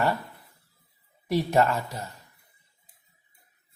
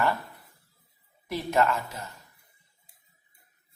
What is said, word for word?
tidak ada.